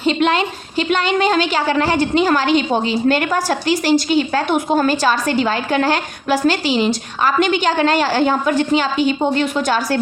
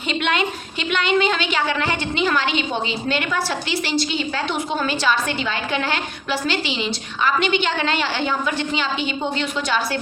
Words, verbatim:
Hip line hip line में हमें क्या करना है, जितनी हमारी हिप होगी, मेरे पास छत्तीस इंच की हिप है तो उसको हमें चार से डिवाइड करना है, प्लस में तीन इंच। आपने भी क्या करना है, यहाँ पर जितनी आपकी हिप होगी उसको चार से